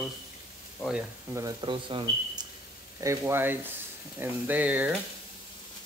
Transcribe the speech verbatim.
Oh yeah, I'm gonna throw some egg whites in there.